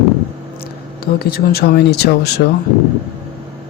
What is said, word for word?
তো কিছুক্ষণ সময় নিচ্ছে অবশ্য।